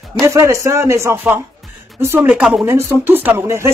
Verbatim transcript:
Mes frères et sœurs, mes enfants, nous sommes les Camerounais, nous sommes tous Camerounais.